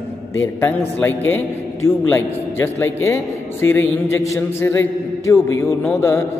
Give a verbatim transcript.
Their tongues like a tube, like just like a syringe injection syringe tube. You know the